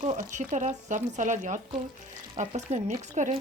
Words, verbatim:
इसको अच्छी तरह सब मसाला जात को आपस में मिक्स करें।